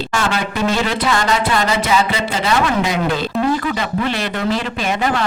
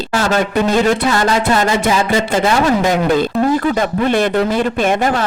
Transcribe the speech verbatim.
కాబట్టి మీరు చాలా చాలా జాగ్రత్తగా ఉండండి. మీకు డబ్బు లేదు, మీరు పేదవారు.